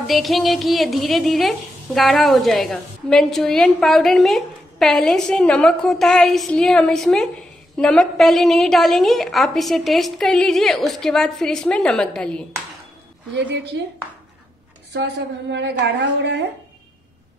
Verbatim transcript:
देखेंगे कि ये धीरे धीरे गाढ़ा हो जाएगा। मंचूरियन पाउडर में पहले से नमक होता है, इसलिए हम इसमें नमक पहले नहीं डालेंगे। आप इसे टेस्ट कर लीजिए, उसके बाद फिर इसमें नमक डालिए। ये देखिए सॉस अब हमारा गाढ़ा हो रहा है।